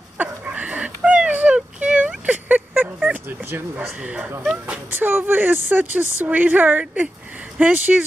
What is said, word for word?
They're so cute. Tova's the gentlest little dog. Tova is such a sweetheart. And she's